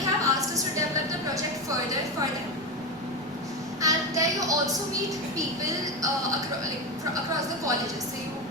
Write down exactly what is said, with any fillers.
have asked us to develop the project further for them. And there you also meet people uh, across, like, across the colleges. So you